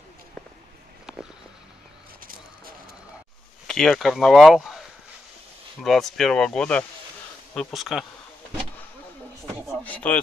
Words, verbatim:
Kia Carnival двадцать первого года выпуска. Стоит